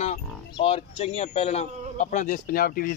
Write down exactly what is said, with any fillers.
और चंगियां पहलना अपना देश पंजाब टीवी